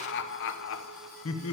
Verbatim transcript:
(no speech)